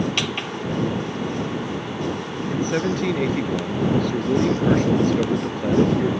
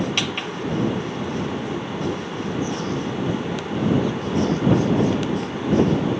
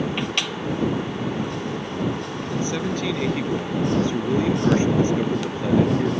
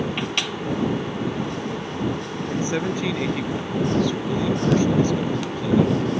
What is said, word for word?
In seventeen eighty-one, Sir William Herschel discovered the planet Europa.